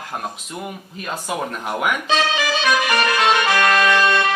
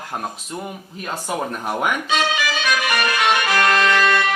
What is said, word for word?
مقسوم وهي الصور نهاوند.